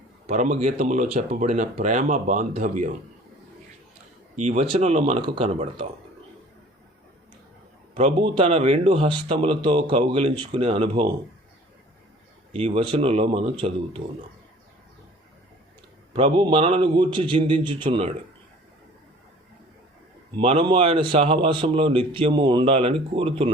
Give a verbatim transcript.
పరమగీతములో చెప్పబడిన ప్రేమ బాంధవ్యం ఈ వచనంలో మనకు కనబడతాం. ప్రభు తన రెండు హస్తములతో కౌగిలించుకునే అనుభవం ఈ వచనంలో మనం చదువుతూ ఉన్నాం. ప్రభు మనలను గూర్చి చింతించుచున్నాడు. మనము ఆయన సహవాసంలో నిత్యము ఉండాలని కోరుతున్నాడు.